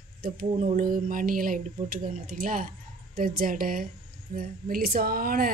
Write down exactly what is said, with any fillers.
இந்த பூநூல் மணியெல்லாம் எப்படி போட்டிருக்காங்க பார்த்தீங்களா? இந்த ஜடை, இந்த மெல்லிசான